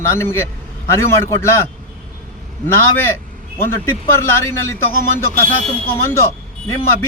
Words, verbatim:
ನಾನು ನಿಮಗೆ ಅರಿವು ಮಾಡಿಕೊಡ್ಲಾ? ನಾವೇ ಒಂದು ಟಿಪ್ಪರ್ ಲಾರಿನಲ್ಲಿ ತೊಗೊಂಬಂದು ಕಸ ತುಂಬ್ಕೊಂಬಂದು ನಿಮ್ಮ